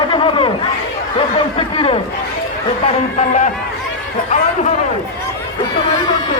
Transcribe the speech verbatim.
হবে একদম সিকিরে একবার ইনশাল্লাহ আওয়াজ হবে ইসলামাই বলছে